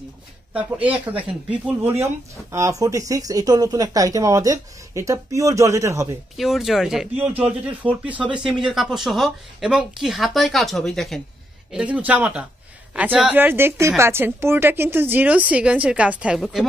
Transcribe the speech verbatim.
তারপর এই একটা দেখেন বিপুল ভলিউম छियालीस, এটাও নতুন একটা আইটেম আমাদের। এটা পিওর জর্জেটের হবে, পিওর জর্জেট, পিওর জর্জেটের ফোর পিস হবে সেমিজের কাপড় সহ, এবং কি হাতায় কাজ হবে দেখেন। এটা কিন্তু জামাটা, আচ্ছা ভিউয়ার্স দেখতেই পাচ্ছেন পুরোটা কিন্তু জিরো সিকোয়েন্সের কাজ থাকবে।